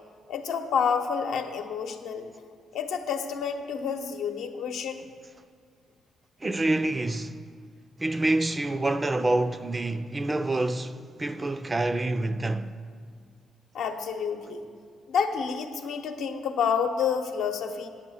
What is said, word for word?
It's so powerful and emotional. It's a testament to his unique vision. It really is. It makes you wonder about the inner worlds people carry with them. Absolutely. That leads me to think about the philosophy.